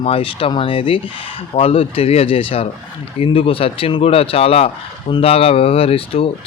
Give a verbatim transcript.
మా ఇష్టం అనేది వాళ్ళు తెలియజేశారు. ఇందుకు సచిన్ కూడా చాలా హుందాగా వ్యవహరిస్తూ